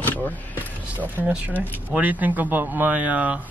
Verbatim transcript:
store stuff from yesterday. What do you think about my uh